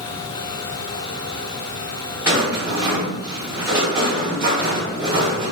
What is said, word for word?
(no speech)